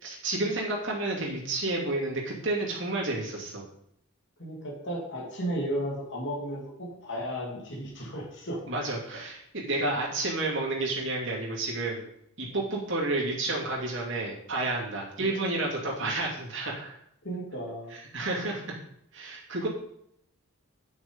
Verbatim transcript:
지금 생각하면 되게 유치해 보이는데 그때는 정말 재밌었어. 그러니까 딱 아침에 일어나서 밥 먹으면서 꼭 봐야 하는 티비들이었어. 맞아. 내가 아침을 먹는 게 중요한 게 아니고 지금 이 뽀뽀뽀를 유치원 가기 전에 봐야 한다. 일 분이라도 더 봐야 한다. 그러니까 그것